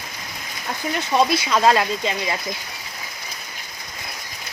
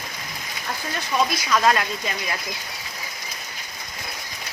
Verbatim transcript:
আসলে সবই সাদা লাগে ক্যামেরাতে।